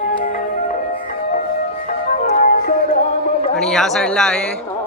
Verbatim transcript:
आणि ह्या साईडला आहे